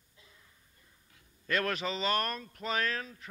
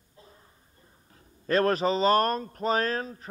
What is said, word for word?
It was a long planned